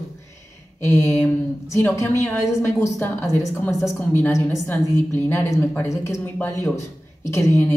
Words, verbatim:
Eh, sino que a mí a veces me gusta hacer es como estas combinaciones transdisciplinares, me parece que es muy valioso y que se genera